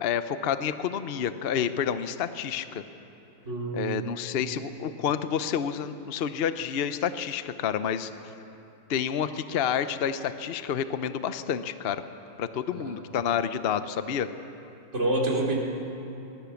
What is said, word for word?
é, focado em economia, é, perdão, em estatística. Hum. É, não sei se o quanto você usa no seu dia a dia estatística, cara, mas tem um aqui que é a arte da estatística, eu recomendo bastante, cara, para todo mundo que está na área de dados, sabia? Pronto, eu vou me...